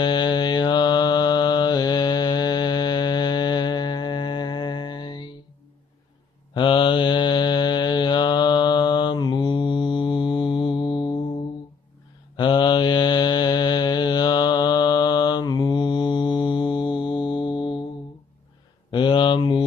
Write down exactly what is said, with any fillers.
Ramu